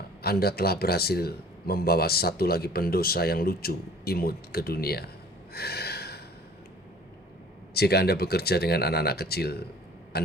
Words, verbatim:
Anda telah berhasil membawa satu lagi pendosa yang lucu, imut ke dunia. Jika Anda bekerja dengan anak-anak kecil,